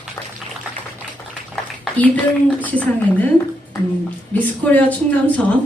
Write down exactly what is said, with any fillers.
이 등 시상에는 음, 미스코리아 충남선